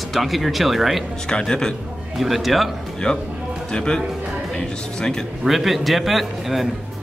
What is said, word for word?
Dunk it in your chili, right? Just gotta dip it. Give it a dip? Yep. Dip it, and you just sink it. Rip it, dip it, and then